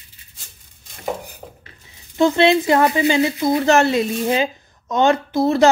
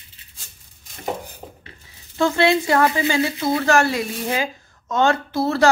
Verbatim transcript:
तो फ्रेंड्स यहाँ पे मैंने तूर दाल ले ली है और तूर दाल